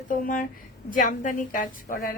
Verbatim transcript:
তোমার জামদানি কাজ করার